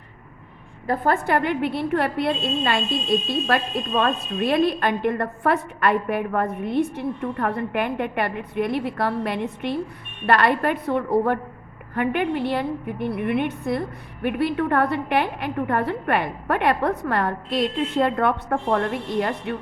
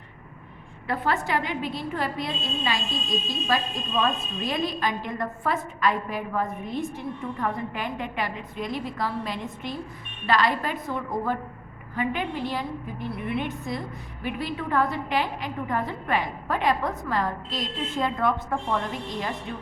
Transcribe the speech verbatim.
The first tablet began to appear in nineteen eighty, but it was really until the first iPad was released in two thousand ten that tablets really became mainstream. The iPad sold over one hundred million units between two thousand ten and two thousand twelve, but Apple's market share drops the following years due